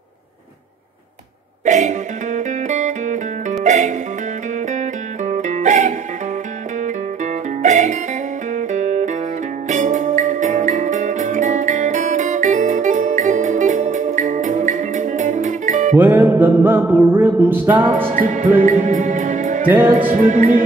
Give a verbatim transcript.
Bang. Bang. Bang. Bang. When the mambo rhythm starts to play, dance with me.